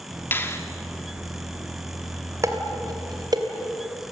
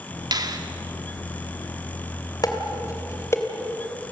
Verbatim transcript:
(no speech)